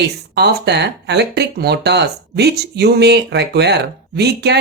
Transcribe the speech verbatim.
of the electric motors which you may require, we can